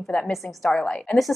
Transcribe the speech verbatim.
for that missing starlight. And this is